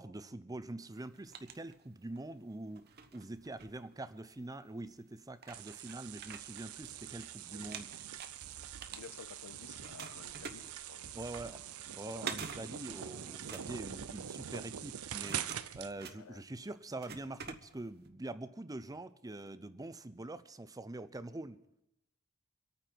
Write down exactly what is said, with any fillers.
de football, je ne me souviens plus, c'était quelle Coupe du Monde où, où vous étiez arrivé en quart de finale? Oui, c'était ça, quart de finale, mais je ne me souviens plus, c'était quelle Coupe du Monde? mille neuf cent quatre-vingt-dix, en Italie. Ouais, ouais. Oh, en Italie, vous aviez une, une super équipe, mais euh, je, je suis sûr que ça va bien marquer, parce qu'il y a beaucoup de gens, qui, de bons footballeurs qui sont formés au Cameroun.